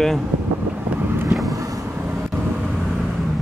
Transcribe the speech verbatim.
(no speech)